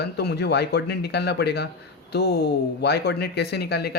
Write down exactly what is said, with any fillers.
तो मुझे Y coordinate निकालना पड़ेगा। तो वाई कोऑर्डिनेट कैसे निकालने का